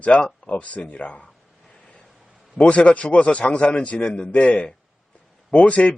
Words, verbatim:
자 없으니라. 모세가 죽어서 장사는 지냈는데 모세의